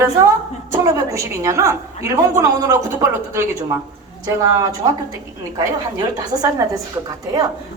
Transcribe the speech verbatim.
그래서 천오백구십이 년은 일본군 오느라 구두발로 두들겨 주마. 제가 중학교 때니까요 한 열다섯 살이나 됐을 것 같아요.